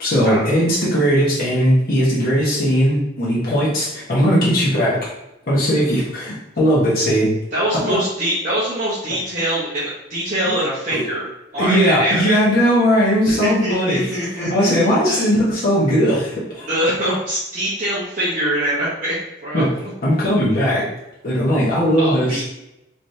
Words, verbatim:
So it's the greatest, and he has the greatest scene when he points. I'm gonna get you back. I'm gonna save you. I love that scene. That was the most de that was the most detailed in detail in a finger on Yeah, anime. yeah, I know, right? It was so funny. I was saying, why does it look so good? The most detailed finger in anime, bro. I'm coming back. Like, I'm like, I love Oh, me this.